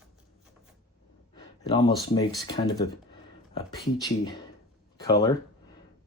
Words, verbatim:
It almost makes kind of a, a peachy color.